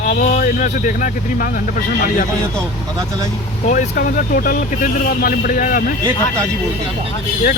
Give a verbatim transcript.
अब इनमें से देखना कितनी मांग हंड्रेड परसेंट मानी जाती है तो पता चलेगी। तो इसका मतलब टोटल कितने दिन बाद मालूम पड़ जाएगा हमें? एक हफ्ता जी बोलते हैं।